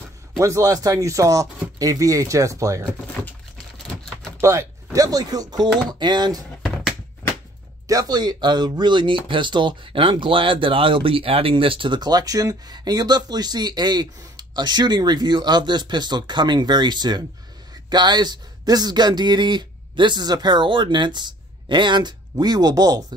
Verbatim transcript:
When's the last time you saw a V H S player? But definitely cool, and definitely a really neat pistol, and I'm glad that I'll be adding this to the collection, and you'll definitely see a, a shooting review of this pistol coming very soon. Guys, this is Gun Deity, this is Apparel Ordnance, and we will both